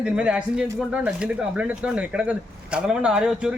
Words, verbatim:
దీని మీద action చేయించుకుంటాం, urgent complaint ఇస్తాం. ఇక్కడ కదలమండి ఆడియో వచ్చి